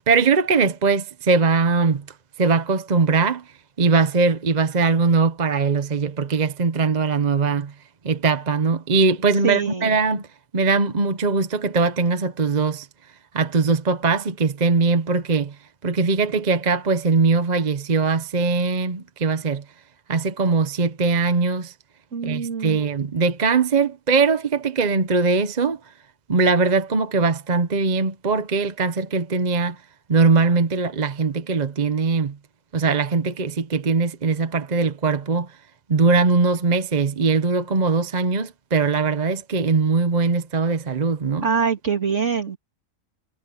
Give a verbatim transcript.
Pero yo creo que después se va, se va a acostumbrar y va a ser, y va a ser algo nuevo para él, o sea, ya- porque ya está entrando a la nueva etapa, ¿no? Y pues en verdad me Sí, da, me da mucho gusto que todavía tengas a tus dos, a tus dos papás y que estén bien, porque, porque fíjate que acá, pues el mío falleció hace, ¿qué va a ser? Hace como siete años, mm, este, de cáncer, pero fíjate que dentro de eso, la verdad como que bastante bien, porque el cáncer que él tenía normalmente la, la gente que lo tiene, o sea, la gente que sí que tienes en esa parte del cuerpo duran unos meses y él duró como dos años, pero la verdad es que en muy buen estado de salud, ¿no? ay, qué bien.